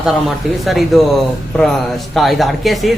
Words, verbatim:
ತರ ಮಾಡ್ತೀವಿ ಸರ್. ಇದು ಸ್ಟಾ ಇದು ಅಡಿಕೆ ಸೀಸನ್